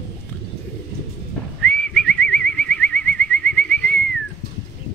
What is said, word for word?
(no speech)